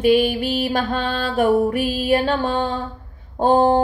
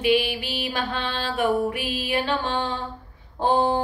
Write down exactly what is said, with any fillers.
देवी महागौरी नमः। ओम